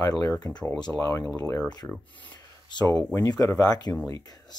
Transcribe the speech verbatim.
idle air control is allowing a little air through. So when you've got a vacuum leak,